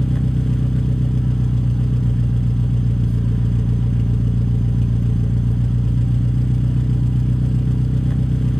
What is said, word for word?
(no speech)